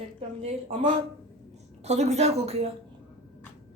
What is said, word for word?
Reklam değil ama tadı güzel kokuyor.